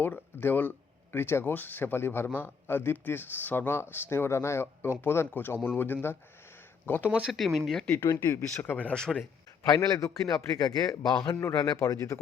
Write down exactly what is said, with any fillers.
দেওল, রিচা ঘোষ, শেফালি ভার্মা, দীপ্তি শর্মা, স্নেহ রানা এবং প্রধান কোচ অমল মজুমদার। গত মাসে টিম ইন্ডিয়া টি টোয়েন্টি বিশ্বকাপের আসরে ফাইনালে দক্ষিণ আফ্রিকাকে বাহান্ন রানে পরাজিত